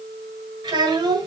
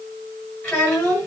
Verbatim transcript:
Hello